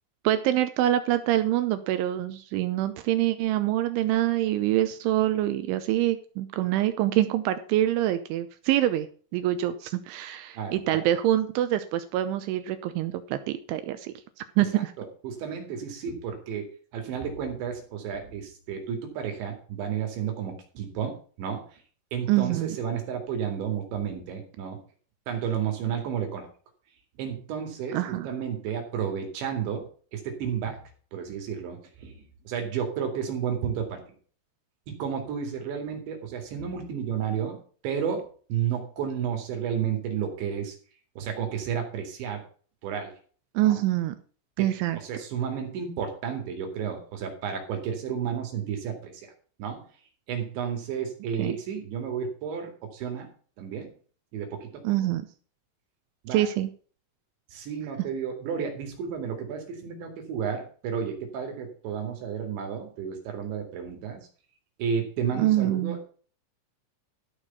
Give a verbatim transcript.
Puede tener toda la plata del mundo, pero si no tiene amor de nada y vive solo y así, con nadie con quien compartirlo, ¿de qué sirve? Digo yo. Y Claro, tal claro. vez juntos después podemos ir recogiendo platita y así. Exacto, justamente, sí, sí, porque al final de cuentas, o sea, este, tú y tu pareja van a ir haciendo como que equipo, ¿no? Entonces se Ujú, van a estar apoyando mutuamente, ¿no? Tanto lo emocional como lo económico. Entonces, ajá, justamente aprovechando este team back, por así decirlo, o sea, yo creo que es un buen punto de partida. Y como tú dices, realmente, o sea, siendo multimillonario, pero no conoce realmente lo que es, o sea, como que ser apreciado por alguien, ¿no? ujú, Que, o sea, exacto. es sumamente importante, yo creo, o sea, para cualquier ser humano sentirse apreciado, ¿no? Entonces, eh, Ok. sí, yo me voy a ir por opción A también, y de poquito a poco. Ujú, sí, Va, sí. sí, no te digo, Gloria, discúlpame, lo que pasa es que sí me tengo que fugar, pero oye, qué padre que podamos haber armado, te digo, esta ronda de preguntas. Eh, te mando un Ujú. saludo